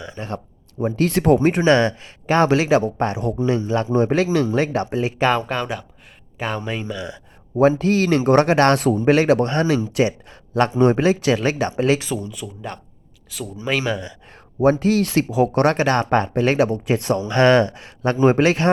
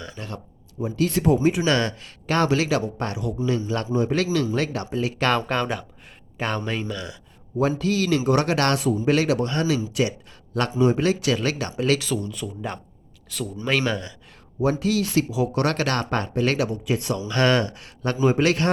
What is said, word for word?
นะครับวันที่สิบหกมิถุนาเก้าเป็นเลขดับบวกแปด หก หนึ่งหลักหน่วยเป็นเลขหนึ่งเลขดับเป็นเลขเก้า เก้าดับเก้าไม่มาวันที่หนึ่งกรกฎาคมศูนย์เป็นเลขดับบวกห้า หนึ่ง เจ็ดหลักหน่วยเป็นเลขเจ็ดเลขดับเป็นเลขศูนย์ ศูนย์ดับศูนย์ไม่มาวันที่สิบหกกรกฎาคมแปดเป็นเลขดับบวกเจ็ด สอง ห้าหลักหน่วยเป็นเลขห้า